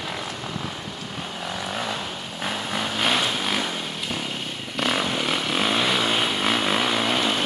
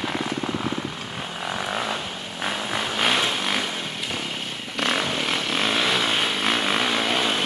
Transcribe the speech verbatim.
(no speech)